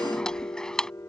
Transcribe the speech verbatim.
(no speech)